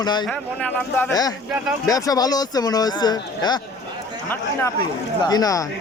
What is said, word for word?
ব্যবসা ভালো হচ্ছে মনে হচ্ছে হ্যাঁ কিনা